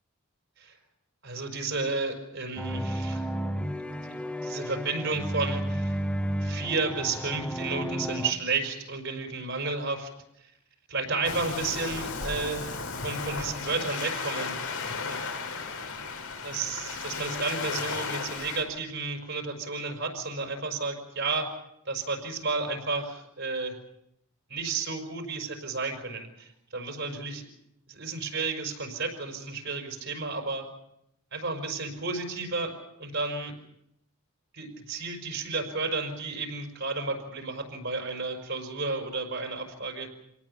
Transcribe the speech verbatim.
Also diese, ähm diese Verbindung von vier bis fünf Minuten sind schlecht und genügen mangelhaft. Vielleicht da einfach 'n bisschen, äh, von von diesen Wörtern wegkommen. Dass dass man es gar nicht mehr so mit so negativen Konnotationen hat, sondern einfach sagt: „Ja, das war diesmal einfach, äh, nicht so gut, wie es hätte sein können.“ Da muss man natürlich es ist 'n schwieriges Konzept und es ist 'n schwieriges Thema, aber einfach 'n bisschen positiver und dann ge gezielt die Schüler fördern, die eben grade mal Probleme hatten bei einer Klausur oder bei einer Abfrage.